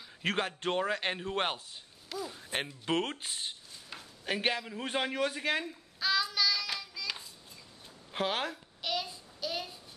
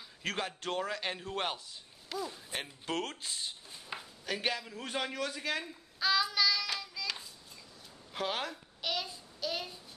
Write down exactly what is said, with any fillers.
You got Dora and who else? Boots. And Boots. And Gavin, who's on yours again? Um, uh, this. Huh? Is is